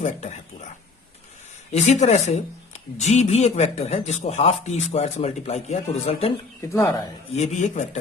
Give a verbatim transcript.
Vector है पूरा। इसी तरह से g भी एक वेक्टर है जिसको हाफ टी स्क्वायर से मल्टीप्लाई किया तो रिजल्टेंट कितना आ रहा है, ये भी एक वेक्टर